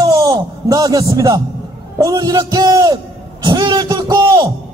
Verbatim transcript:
나가겠습니다. 오늘 이렇게 죄를 뚫고